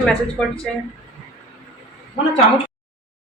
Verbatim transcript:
message করছে মানে চামচ